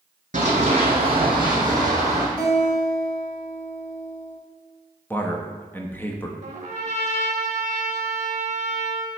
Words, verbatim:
Butter and paper.